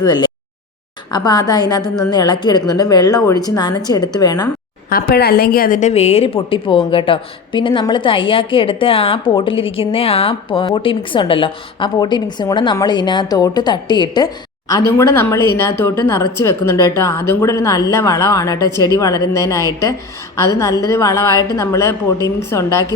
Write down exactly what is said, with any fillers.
ല്ലേ അപ്പോൾ അത് അതിനകത്ത് നിന്ന് ഇളക്കിയെടുക്കുന്നുണ്ട്. വെള്ളം ഒഴിച്ച് നനച്ചെടുത്ത് വേണം, അപ്പോഴല്ലെങ്കിൽ അതിൻ്റെ വേര് പൊട്ടിപ്പോകും കേട്ടോ. പിന്നെ നമ്മൾ തയ്യാക്കി എടുത്ത് ആ പോട്ടിലിരിക്കുന്ന ആ പോട്ടി മിക്സ് ഉണ്ടല്ലോ, ആ പോട്ടി മിക്സും കൂടെ നമ്മൾ ഇതിനകത്തോട്ട് തട്ടിയിട്ട് അതും കൂടെ നമ്മൾ ഇതിനകത്തോട്ട് നിറച്ച് വെക്കുന്നുണ്ട് കേട്ടോ. അതും കൂടെ ഒരു നല്ല വളമാണ് കേട്ടോ ചെടി വളരുന്നതിനായിട്ട്. അത് നല്ലൊരു വളമായിട്ട് നമ്മൾ പോട്ടി മിക്സ് ഉണ്ടാക്കി